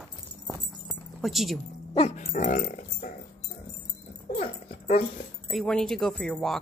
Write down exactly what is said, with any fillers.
What you do? Are you wanting to go for your walk?